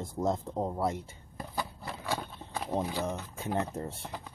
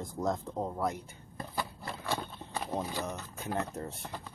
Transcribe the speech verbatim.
left or right on the connectors.